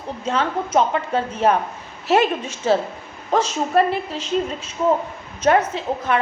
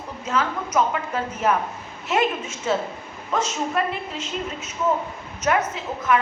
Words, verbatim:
उद्यान को चौपट कर दिया। हे युधिष्ठिर, उस शूकर ने कृषि वृक्ष को जड़ से उखाड़ा